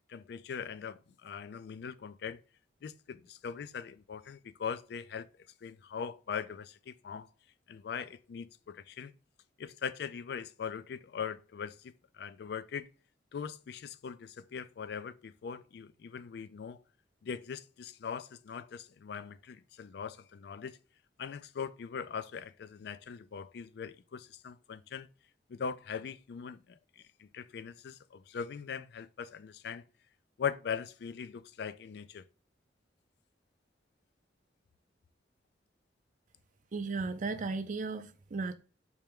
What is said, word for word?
temperature, and the uh, you know mineral content. These discoveries are important because they help explain how biodiversity forms and why it needs protection. If such a river is polluted or diversi- uh, diverted, those species could disappear forever before you, even we know they exist. This loss is not just environmental; it's a loss of the knowledge. Unexplored rivers also act as a natural laboratories where ecosystems function without heavy human uh, interferences. Observing them help us understand what balance really looks like in nature. Yeah, that idea of nat-